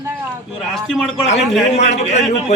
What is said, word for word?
ಇವ್ರು ಆಸ್ತಿ ಮಾಡ್ಕೊಳ್ಳೋಕೆ